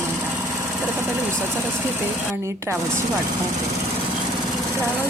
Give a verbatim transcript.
तर आता पहिले उसाचा रस घेते आणि ट्रॅव्हल्सची वाट पाहते. ट्रॅव्हल्स